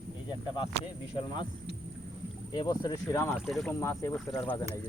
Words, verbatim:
এই যে একটা পাচ্ছে বিশাল মাছ, এবছরের শিরা মাছ, এরকম মাছ এবছর আর বাজে নাই।